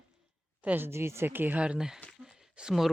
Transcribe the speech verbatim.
Теж, дивіться, який гарний смород.